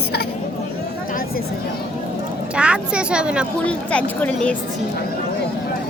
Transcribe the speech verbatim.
কাজ শেষ হয়ে যাবে, কাজ শেষ হবে না, ফুল চেঞ্জ করে নিয়ে এসেছি।